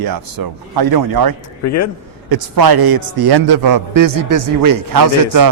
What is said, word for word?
Yeah, so how you doing, Yari? Pretty good. It's Friday. It's the end of a busy, busy week. How's it, it uh,